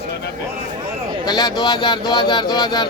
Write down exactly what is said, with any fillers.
कल्या दो हजार दो हजार दो हजार